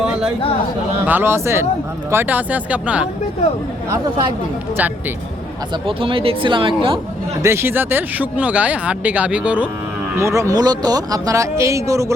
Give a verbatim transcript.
ভালো আছেন? কয়টা আছে আজকে আপনার? চারটে। আচ্ছা, প্রথমেই দেখছিলাম একটা দেশি জাতের শুকনো গায়ে হাড্ডি গাভী গরু। মূলত আপনারা এই গরুগুলো